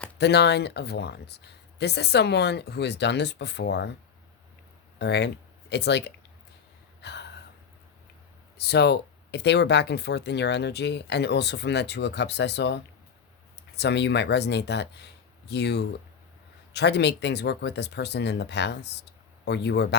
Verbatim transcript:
The Nine of Wands. This is someone who has done this before, all right? It's like, so if they were back and forth in your energy, and also from that Two of Cups I saw, some of you might resonate that you tried to make things work with this person in the past, or you were back